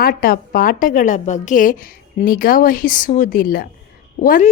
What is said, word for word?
ಆಟ ಪಾಠಗಳ ಬಗ್ಗೆ ನಿಗಾ ವಹಿಸುವುದಿಲ್ಲ. ಒಂದು